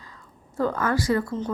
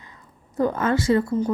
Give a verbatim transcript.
তো আর সেরকম